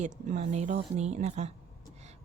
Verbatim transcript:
มาในรอบนี้นะคะ